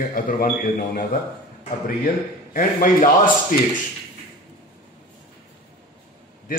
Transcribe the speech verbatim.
Other one is known as a abrasion. And my last stage,